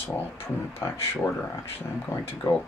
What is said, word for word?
So I'll prune it back shorter actually. I'm going to go